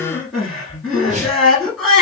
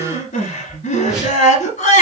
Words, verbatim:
(no speech)